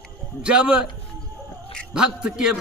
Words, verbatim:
जब भक्त के